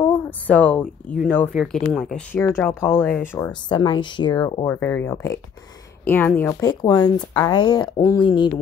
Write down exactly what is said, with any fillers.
So you know if you're getting like a sheer gel polish or semi-sheer or very opaque. And the opaque ones, I only need